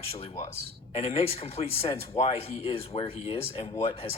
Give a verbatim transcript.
actually was. And it makes complete sense why he is where he is and what has